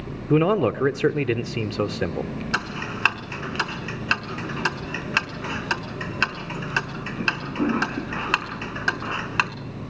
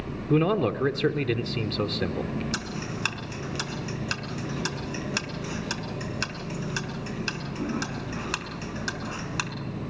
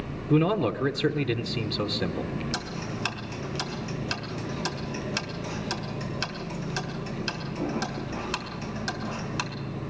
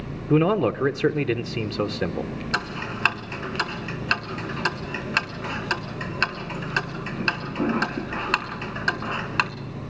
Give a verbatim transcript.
To an onlooker, it certainly didn't seem so simple.